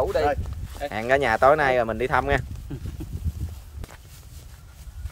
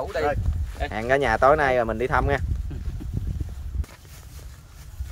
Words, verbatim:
Hẹn cả nhà tối nay rồi mình đi thăm nha.